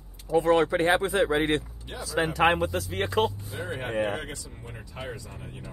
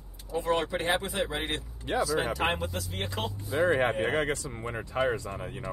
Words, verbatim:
overall, you're pretty happy with it? Ready to yeah, spend time with this vehicle? Very happy. Yeah. I gotta get some winter tires on it, you know.